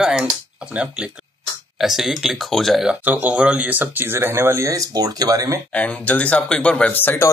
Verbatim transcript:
And अपने आप click ऐसे ही क्लिक हो जाएगा। तो ओवरऑल ये सब चीजें रहने वाली है इस बोर्ड के बारे में। एंड जल्दी से आपको एक बार वेबसाइट और